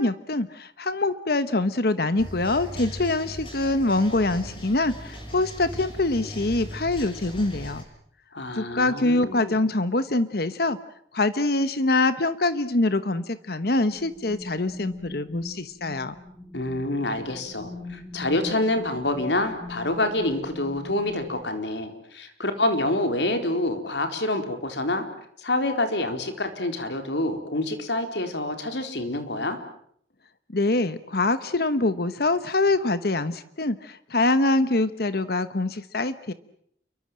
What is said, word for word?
력 등 항목별 점수로 나뉘고요. 제출 양식은 원고 양식이나 포스터 템플릿이 파일로 제공돼요. 아. 국가교육과정정보센터에서 과제 예시나 평가 기준으로 검색하면 실제 자료 샘플을 볼 수 있어요. 음, 알겠어. 자료 찾는 방법이나 바로가기 링크도 도움이 될 것 같네. 그럼 영어 외에도 과학실험 보고서나 사회과제 양식 같은 자료도 공식 사이트에서 찾을 수 있는 거야? 네, 과학 실험 보고서, 사회 과제 양식 등 다양한 교육 자료가 공식 사이트에